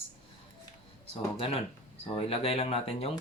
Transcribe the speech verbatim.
So, ganun. So, ilagay lang natin yung